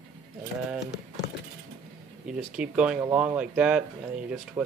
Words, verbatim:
and then you just keep going along like that, and then you just twist